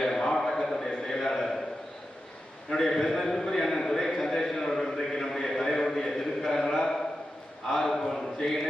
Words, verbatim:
மாவட்ட கழகத்துடைய செயலாளர் என்னுடைய பெருமைக்குரிய அண்ணன் துரை சந்திரசேகரன் அவர்கள் இன்றைக்கு நம்முடைய தலைவருடைய திருக்கரங்களால் ஆறு பவுன் செயினை